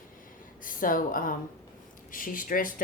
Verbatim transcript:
So um, she's dressed